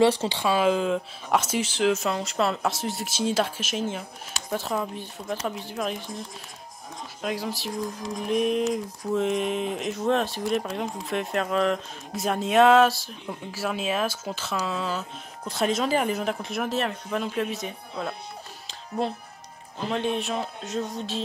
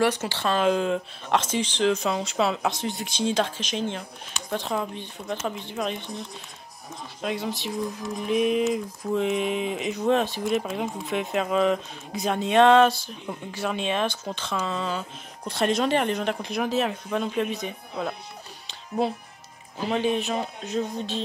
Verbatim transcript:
Lost contre un euh, Arceus, enfin euh, je sais pas, un Arceus Victini Dark Shiny. Hein. Faut pas trop abuser, faut pas trop abuser par exemple. Par exemple, si vous voulez, vous pouvez jouer, si vous voulez, par exemple, vous pouvez faire euh, Xerneas, Xerneas contre un contre un légendaire, légendaire contre légendaire, mais faut pas non plus abuser. Voilà. Bon, moi les gens, je vous dis.